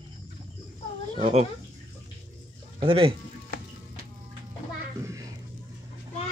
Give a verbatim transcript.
So, ano sabi?